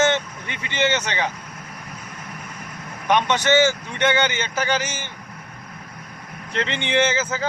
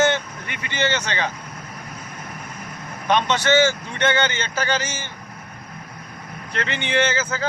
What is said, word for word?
Repeat হয়ে গেছে গা। বাম পাশে দুইটা গাড়ি, একটা গাড়ি কেবিন হয়ে গেছে গা।